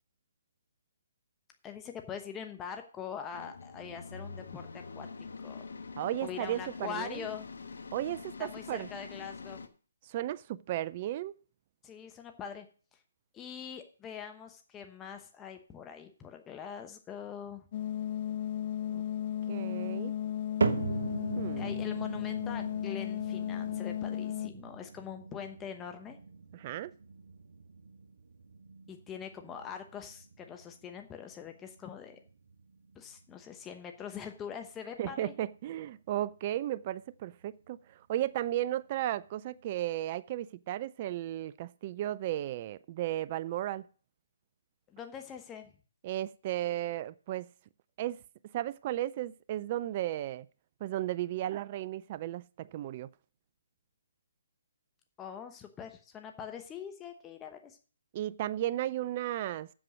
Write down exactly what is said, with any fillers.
Eh, Dice que puedes ir en barco a, a- y hacer un deporte acuático Oye, o ir a estaría un súper bien. acuario. Oye, eso Está está muy cerca súper, de Glasgow. suena súper bien. Sí, suena padre. Y veamos qué más hay por ahí, por Glasgow. Ok. Hay el Hmm. monumento a Glenfinnan, se ve padrísimo. Es como un puente enorme Ajá. y tiene como arcos que lo sostienen, pero se ve que es como de, pues, no sé, cien metros de altura. Se ve padre. Ok, me parece perfecto. Oye, también otra cosa que hay que visitar es el castillo de, de Balmoral. ¿Dónde es ese? Este, pues, es, ¿sabes cuál es? Es, es donde, pues, donde vivía la reina Isabel hasta que murió. Oh, súper, suena padre. Sí, sí, hay que ir a ver eso. Y también hay unas,